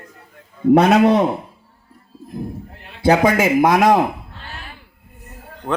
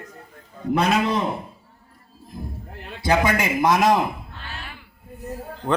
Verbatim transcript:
మనము చెప్పండి, మనం